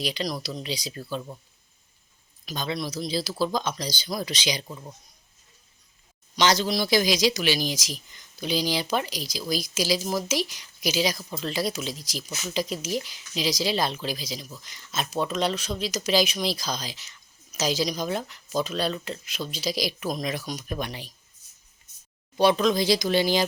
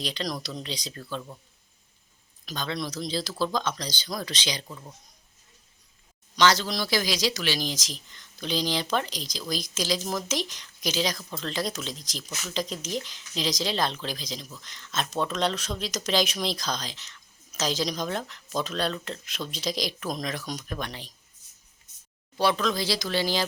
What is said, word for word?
একটা নতুন রেসিপি করব। ভাবলাম নতুন যেহেতু করব আপনাদের সঙ্গে একটু শেয়ার করব। মাছগুলোকে ভেজে তুলে নিয়েছি। তুলে নেওয়ার পর এই যে ওই তেলের মধ্যেই কেটে রাখা পটলটাকে তুলে দিচ্ছি। পটলটাকে দিয়ে নেড়ে চেড়ে লাল করে ভেজে নেব। আর পটল আলু সবজি তো প্রায় সময়ই খাওয়া হয়, তাই জন্য ভাবলাম পটল আলুর সবজিটাকে একটু অন্যরকমভাবে বানাই। পটল ভেজে তুলে নেওয়ার